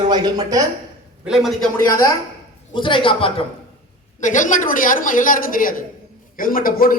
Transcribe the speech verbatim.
ரூபாய் ஹெல்மெட் விலை மதிக்க முடியாத உசிரை காப்பாற்றும். இந்த ஹெல்மெட்டுடைய அருமை எல்லாருக்கும் தெரியாது. ஹெல்மெட்டை போட்டு